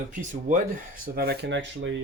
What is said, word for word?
a piece of wood so that I can actually